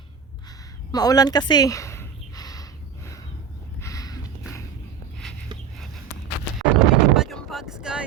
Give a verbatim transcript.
Maulan kasi. Lumilipad yung bugs, guys.